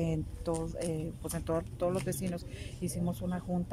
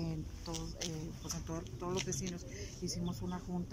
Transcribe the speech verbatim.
En, todo, eh, pues en todo, todos los vecinos hicimos una junta